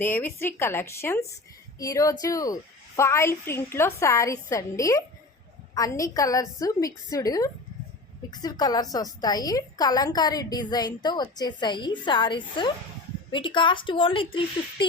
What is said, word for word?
Devi Sri collections. ఈరోజు foil ప్రింట్లో శారీస్ అండి. అన్ని కలర్స్ మిక్స్డ్ మిక్స్డ్ కలర్స్ వస్తాయి. కలంకారీ డిజైన్తో వచ్చేసాయి శారీస్. వీటి కాస్ట్ ఓన్లీ త్రీ ఫిఫ్టీ